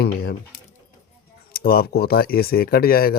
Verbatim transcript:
हम तो आपको पता है ए से कट जाएगा।